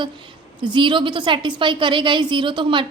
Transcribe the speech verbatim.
zero भी तो satisfy करेगा ही, ज़ीरो तो हमारे